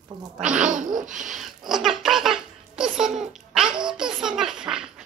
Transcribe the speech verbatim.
Pumapalaya. Y no puedo, dicen, ahí dicen,